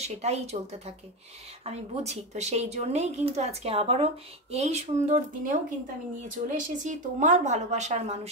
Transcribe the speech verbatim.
সেটাই চলতে থাকে, আমি বুঝি। তো সেই জন্যেই কিন্তু আজকে আবারও এই সুন্দর দিনেও কিন্তু আমি নিয়ে চলে এসেছি তোমার ভালোবাসার মানুষ